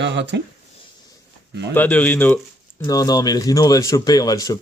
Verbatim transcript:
Un raton? Non, pas de rhino. Non, non, mais le rhino, on va le choper, on va le choper.